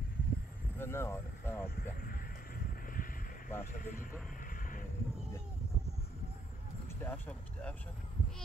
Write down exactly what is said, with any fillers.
Na hora, tá ó, perto. Baixa a delita. É, custe acha, custe acha.